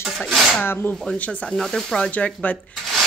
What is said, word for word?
siya sa isa, move on siya sa another project, but